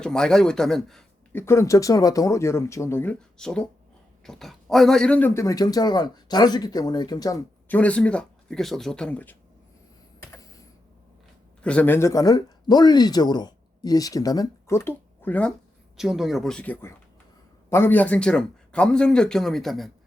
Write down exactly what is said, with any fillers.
좀 많이 가지고 있다면 그런 적성을 바탕으로 여름 지원 동의를 써도 좋다. 아, 나 이런 점 때문에 경찰관 잘할 수 있기 때문에 경찰 지원했습니다. 이렇게 써도 좋다는 거죠. 그래서 면접관을 논리적으로 이해시킨다면 그것도 훌륭한 지원 동의라고 볼 수 있겠고요. 방금 이 학생처럼 감성적 경험이 있다면